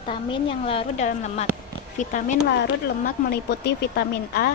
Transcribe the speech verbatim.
Vitamin yang larut dalam lemak. Vitamin larut lemak meliputi vitamin A,